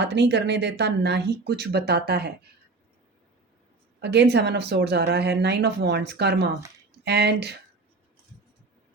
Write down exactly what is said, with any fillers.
बात नहीं करने देता, ना ही कुछ बताता है। अगेन सेवन ऑफ सोर्ड्स आ रहा है, nine of wands, Karma and